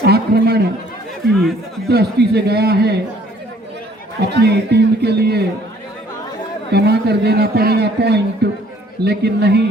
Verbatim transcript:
आक्रमण की दृष्टि से गया है, अपनी टीम के लिए कमा कर देना पड़ेगा पॉइंट, लेकिन नहीं।